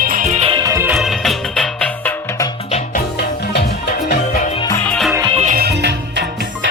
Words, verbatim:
(no speech)